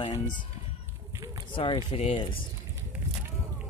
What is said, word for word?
Sorry if it is.